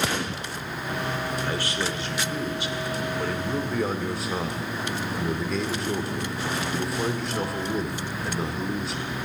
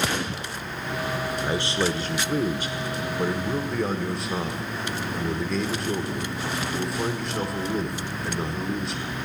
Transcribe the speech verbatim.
as sledges and spoons, but it will be on your side. And when the game is over, you will find yourself a winner and not a loser.